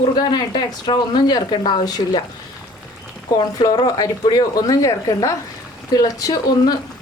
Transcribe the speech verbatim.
കുറുകാനായിട്ട് extra ഒന്നും ചേർക്കേണ്ട ആവശ്യമില്ല. കോൺഫ്ലോറോ അരിപ്പൊടിയോ ഒന്നും ചേർക്കേണ്ട. തിളച്ച് ഒന്ന്